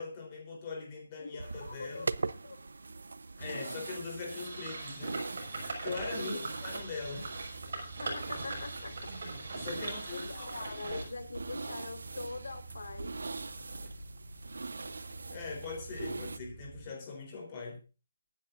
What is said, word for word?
ela também botou ali dentro da ninhada dela. É, só que eram dois gatinhos pretos, né? Claramente ficaram dela. Só que eram todos. Eles aqui puxaram todo ao pai. É, pode ser. Pode ser que tenha puxado somente ao pai.